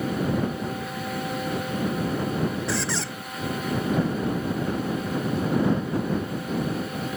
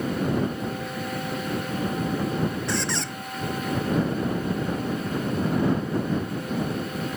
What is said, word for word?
(no speech)